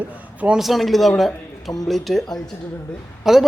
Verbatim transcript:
Prawns ആണെങ്കിൽ ഇത് അവിടെ കംപ്ലീറ്റ് അയച്ചിട്ടുണ്ട്. അതേപോലെ